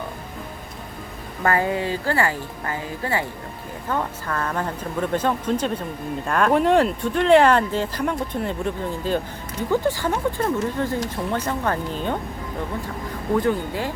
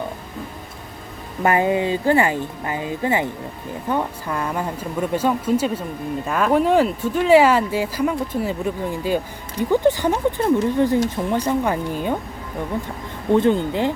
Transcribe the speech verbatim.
맑은 아이, 맑은 아이 이렇게 해서 사만 삼천 원 무료배송 분체 배송입니다. 이거는 두둘레아인데 사만 구천 원의 무료배송인데요. 이것도 사만 구천 원 무료배송이 정말 싼 거 아니에요? 여러분 오 종인데